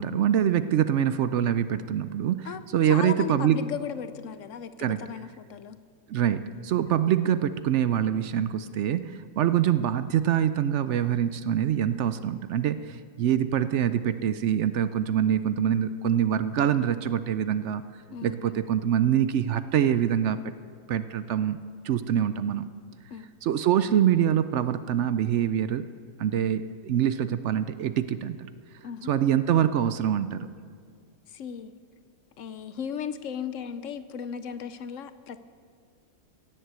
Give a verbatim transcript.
ఉంటారు. అంటే అది వ్యక్తిగతమైన ఫోటోలవి పెడుతున్నప్పుడు. ఆ! సో, చాలా ఎవరైతే మంది పబ్లిక్ పబ్లిక్‌గా గూడా పెడుతున్నారు గదా! కరెక్ట్. వ్యక్తిగతమైన ఫోటోలు. రైట్. సో, పబ్లిక్‌గా పెట్టుకునే వాళ్ళ విషయానికొస్తే, వాళ్ళు కొంచెం బాధ్యతాయుతంగా వ్యవహరించడం అనేది ఎంత అవసరం అంటారు? అంటే ఏది పడితే అది పెట్టేసి ఎంత కొంచెమంది కొంతమందిని కొన్ని వర్గాలను రెచ్చగొట్టే విధంగా, హ్మ్. లేకపోతే కొంతమందికి హర్ట్ అయ్యే విధంగా పెట్ పెట్టటం చూస్తూనే ఉంటాం మనం. హ్మ్. సో, సోషల్ మీడియాలో ప్రవర్తన, బిహేవియర్ అంటే ఇంగ్లీష్‌లో చెప్పాలంటే ఎటికెట్ అంటారు. సో, హుహు. అది ఎంతవరకు అవసరం అంటారు? సీ ఈ హ్యూమన్స్‌కి ఏంటి అంటే ఇప్పుడున్న జనరేషన్‌లో ప్రత్